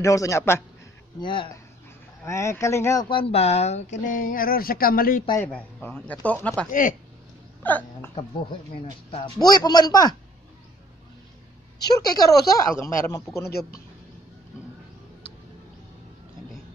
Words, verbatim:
Daw pa. Nya. Ay kalinga kuan ba kini aron sa kamalipay ba. Oh, gato na pa. Eh. Ang kabuhi menos tap. Buhi pa man pa. Sure kay Karosa, agang mayroon man po ko na job.